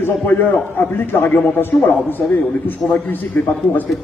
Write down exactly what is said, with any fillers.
Les employeurs appliquent la réglementation. Alors vous savez, on est tous convaincus ici que les patrons respectent